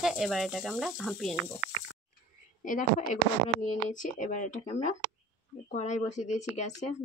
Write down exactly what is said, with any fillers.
গেছে, এবার এটাকে আমরা ভাপিয়ে নেব। এই দেখো এগুলো আমরা নিয়ে নিয়েছি। এবার এটাকে আমরা কড়াই বসিয়ে দিয়েছি গ্যাসে।